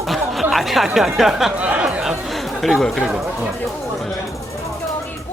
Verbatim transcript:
아니 아니 아니야. 그리고 그리고. 어.